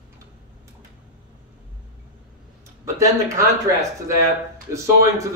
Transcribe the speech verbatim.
But then the contrast to that is sowing to the